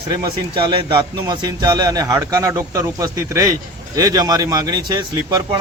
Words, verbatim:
X ray machine ચાલે, દાંતનું machine ચાલે અને હાડકાના ડૉક્ટર ઉપસ્થિત રહે એ જ અમારી માગણી છે. સ્લીપર પણ